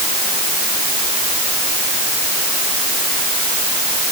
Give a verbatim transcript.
(no speech)